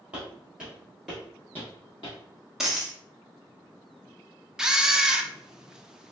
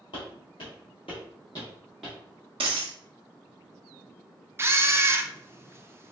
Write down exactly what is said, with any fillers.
(no speech)